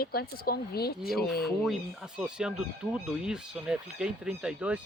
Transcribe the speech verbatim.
quantos convites. E eu fui associando tudo isso, né? Fiquei em trinta e dois.